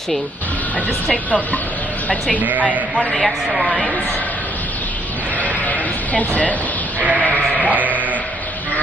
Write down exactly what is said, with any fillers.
I just take the, I take I, one of the extra lines, and just pinch it, and then I just